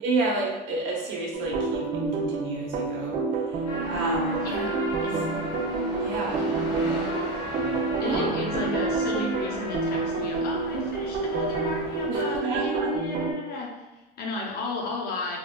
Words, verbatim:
Yeah, like a a series to, like, keep and continue as you go. Um Yeah, it's Yeah. And it it's like a silly reason to text me about, "I finished another Mario Kart." And I'm like, all all lie.